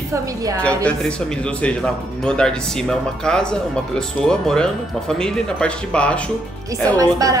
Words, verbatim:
familiares. Que é o tem três famílias, ou seja, no andar de cima é uma casa, uma pessoa morando, uma família, e na parte de baixo e é outra. E são mais